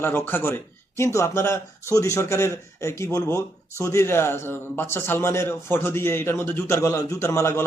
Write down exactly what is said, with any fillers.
রক্ষা করে। কিন্তু আপনারা সৌদি সরকারের কি বলবো, সৌদির বাদশা সালমানের ফটো দিয়ে এটার মধ্যে জুতার গলা জুতার মালা গলা